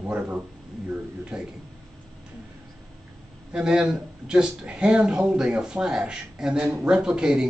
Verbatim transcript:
whatever you're, you're taking. And then just hand holding a flash and then replicating